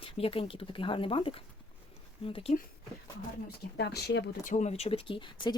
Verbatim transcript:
М'якенький тут такий гарний бантик. Ну такі гарнюські. Так, ще будуть гумові чобітки. Це